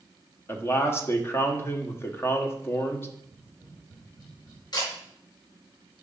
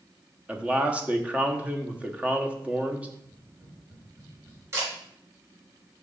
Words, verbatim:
At last they crowned him with the crown of thorns